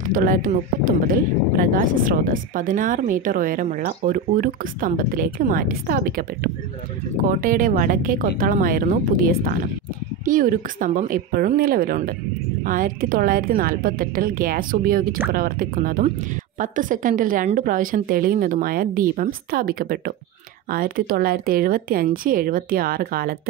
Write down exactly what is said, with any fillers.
ആയിരത്തി തൊള്ളായിരത്തി മുപ്പത്തൊമ്പതിൽ പ്രകാശ സ്രോതസ് പതിനാറ് മീറ്റർ ഉയരമുള്ള ഒരു ഉരുക്ക് സ്തംഭത്തിലേക്ക് മാറ്റി സ്ഥാപിക്കപ്പെട്ടു. കോട്ടയുടെ വടക്കേ കൊത്തളമായിരുന്നു പുതിയ സ്ഥാനം. ഈ ഉരുക്ക് സ്തംഭം ഇപ്പോഴും നിലവിലുണ്ട്. ആയിരത്തി തൊള്ളായിരത്തി നാൽപ്പത്തെട്ടിൽ ഗ്യാസ് ഉപയോഗിച്ച് പ്രവർത്തിക്കുന്നതും പത്ത് സെക്കൻഡിൽ രണ്ട് പ്രാവശ്യം തെളിയുന്നതുമായ ദീപം സ്ഥാപിക്കപ്പെട്ടു. ആയിരത്തി തൊള്ളായിരത്തി എഴുപത്തി അഞ്ച് എഴുപത്തി ആറ് കാലത്ത്